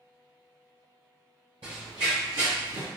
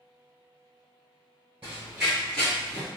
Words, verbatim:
(no speech)